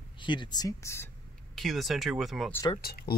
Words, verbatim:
heated seats, keyless entry with remote start.